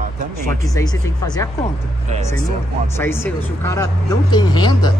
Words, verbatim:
Exatamente. Só que isso aí você tem que fazer a conta. É, você não, conta. Isso aí, se, se o cara não tem renda,